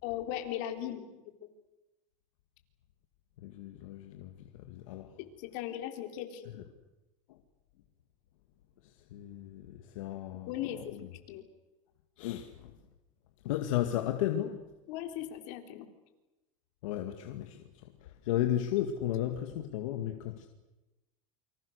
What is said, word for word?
Euh, ouais, mais la ville, du coup. Une ville, la ville, la ville, la ville. Alors, C'était en Grèce, mais quelle ville? c'est c'est Tu à... connais, c'est sûr, tu connais. Bah, c'est à, c'est à Athènes, non? Ouais, c'est ça, c'est Athènes. Ouais, bah tu vois, mec, il y avait des choses qu'on a l'impression de savoir, mais quand